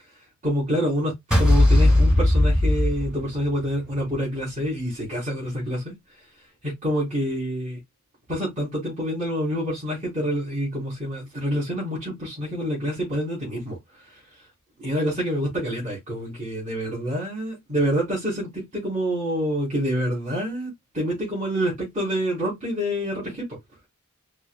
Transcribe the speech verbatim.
Como claro, uno, como tienes un personaje, tu personaje puede tener una pura clase y se casa con esa clase. Es como que pasas tanto tiempo viendo el mismo personaje te, rel- y como se llama, te relacionas mucho el personaje con la clase y por ende a ti mismo. Y una cosa que me gusta caleta es como que de verdad, de verdad te hace sentirte como que de verdad te mete como en el aspecto de roleplay de R P G, po.